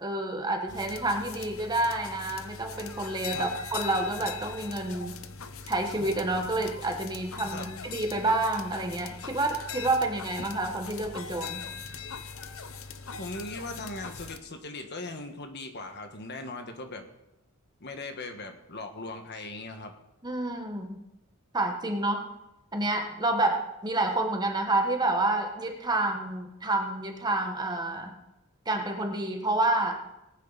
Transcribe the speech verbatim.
เออ อาจจะใช้ในทางที่ดีก็ได้นะ ไม่ต้องเป็นคนเลว แต่คนเราก็แบบต้องมีเงินใช้ชีวิตอะเนาะ ก็เลยอาจจะมีทำไม่ดีไปบ้าง อะไรเงี้ย คิดว่า คิดว่าเป็นยังไงบ้างคะคนที่เลือกเป็นโจร? ผมคิดว่าทำงานสุจริต สุจริตก็ยังทนดีกว่าครับ ถึงได้น้อย แต่ก็แบบไม่ได้ไปแบบหลอกลวงใคร อย่างเงี้ยครับ อืม ค่ะ จริงเนาะ อันเนี้ยเราแบบมีหลายคนเหมือนกันนะคะ ที่แบบว่ายึดทางธรรม ยึดทาง เอ่อ การเป็นคนดี เพราะว่า